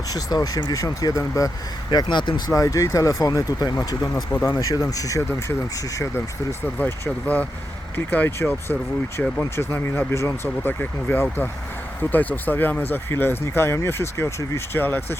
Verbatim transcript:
trzysta osiemdziesiąt jeden B, jak na tym slajdzie, i telefony tutaj macie do nas podane siedem trzy siedem, siedem trzy siedem, cztery dwa dwa. Klikajcie, obserwujcie, bądźcie z nami na bieżąco, bo tak jak mówię, auta tutaj co wstawiamy za chwilę znikają, nie wszystkie oczywiście, ale jak chcecie